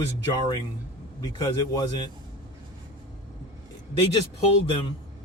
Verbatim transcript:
was jarring because it wasn't, they just pulled them